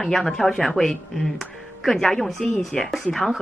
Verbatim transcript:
一样的挑选会嗯更加用心一些。喜糖和